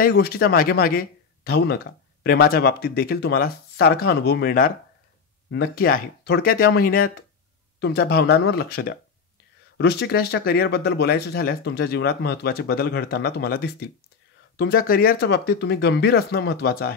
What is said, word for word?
काही गोष्टीच्या मागे मागे धावू नका. प्रेमाच्या बाबतीत देखील तुम्हाला सारखा अनुभव मिळणार नक्की आहे. थोडक्यात या महिन्यात तुमच्या भावनांवर लक्ष द्या. वृश्चिक राशीच्या करिअरबद्दल बोलायचं झाल्यास तुमच्या जीवनात महत्त्वाचे बदल घडताना तुम्हाला दिसतील. तुमच्या करिअरच्या बाबतीत तुम्ही गंभीर असणं महत्त्वाचं आहे.